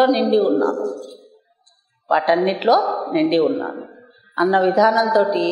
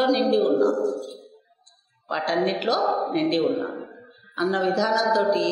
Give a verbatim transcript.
నిండి ఉన్నాను, వాటన్నిటిలో నిండి ఉన్నాను అన్న విధానంతో